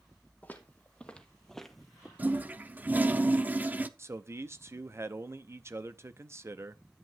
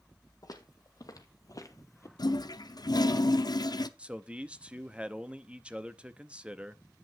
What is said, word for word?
So these two had only each other to consider,